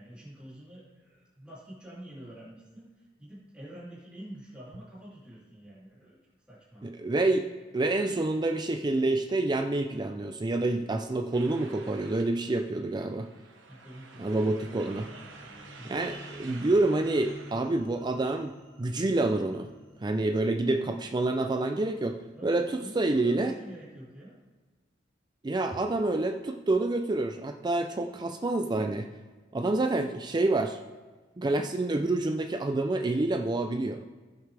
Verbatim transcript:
İşin konusunu nasıl tutacağını yeni öğrenmişsin. Gidip evrendeki en güçlü adama kafa tutuyorsun yani. Çok saçma. Ve ve en sonunda bir şekilde işte yenmeyi planlıyorsun. Ya da aslında kolunu mu koparıyordu? Öyle bir şey yapıyordu galiba. Yani robotik kolunu. Yani diyorum hani abi bu adam gücüyle alır onu. Hani böyle gidip kapışmalarına falan gerek yok. Böyle tutsa eliyle ya adam öyle tuttuğunu götürür. Hatta çok kasmaz da hani. Adam zaten şey var. Galaksinin öbür ucundaki adamı eliyle boğabiliyor.